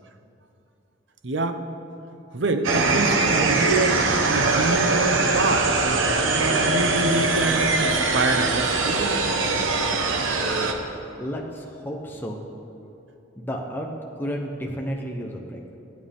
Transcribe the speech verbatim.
Yeah, well, at least uh, we are being on a path, and maybe we can inspire others too. Let's hope so. The Earth couldn't definitely use a break.